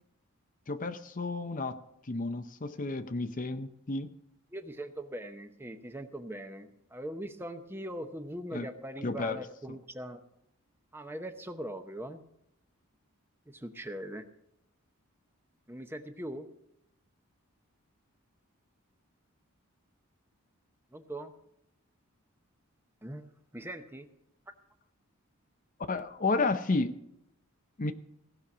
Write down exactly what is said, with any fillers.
Ti ho perso un attimo, non so se tu mi senti. Io ti sento bene, sì, ti sento bene. Avevo visto anch'io su Zoom che Eh, ti ho appariva la perso. scritta. Ah, ma hai perso proprio, eh? Che succede? Non mi senti più? Pronto? Eh? Mi senti? Ora ora sì, mi,